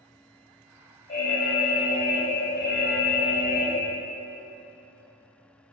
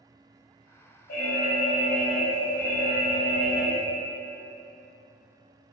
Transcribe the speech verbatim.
(no speech)